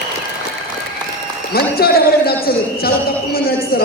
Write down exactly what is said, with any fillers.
మంచోడు ఎవరికి నచ్చదు, చాలా తక్కువ మంది నచ్చుతారు.